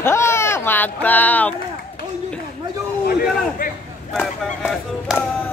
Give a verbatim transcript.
Ah, mantap.